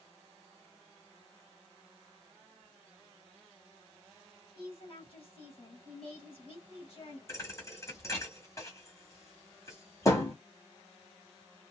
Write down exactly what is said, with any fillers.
Season after season, he made his weekly journey.